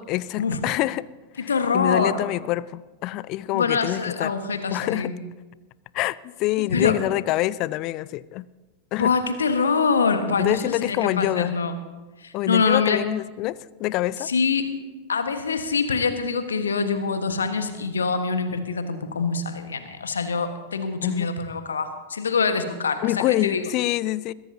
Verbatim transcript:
Exacto. Uf, qué Y me dolía todo mi terror. cuerpo. Ajá, y es como Con que las tienes que estar. agujetas así. Sí, tienes que estar de Pero, cabeza también, así. ¡buah, qué terror! Buah, Entonces entonces siento que es sería como el capaz de yoga. hacerlo. O en No, el no, yoga no, también es, me... ¿no es? ¿De cabeza? Sí, a veces sí, pero ya te digo que yo llevo dos años y yo a mí una invertida tampoco me sale bien, ¿eh? O sea, yo tengo mucho miedo por Ujú. mi boca abajo. Siento que voy a desnucar, o Mi sea, que te cuello. digo. Sí, sí, sí.